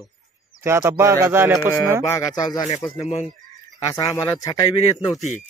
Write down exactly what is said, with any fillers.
ते आता बागा झाल्यापासून बागा चालू झाल्यापासून मग असं आम्हाला छटाई बी येत नव्हती.